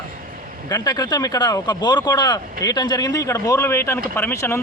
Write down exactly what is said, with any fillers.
గంట క్రితం ఇక్కడ ఒక బోర్ కూడా వేయటం జరిగింది. ఇక్కడ బోర్లు వేయడానికి పర్మిషన్ ఉంది.